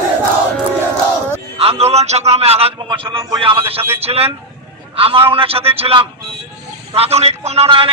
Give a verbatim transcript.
আন্দোলন সংগ্রামে আলহাজ মোহাম্মদ সাল্লাম ভূঁইয়া আমাদের সাথে ছিলেন, আমরা ওনার সাথে ছিলাম। প্রাথমিক প্রণয়নে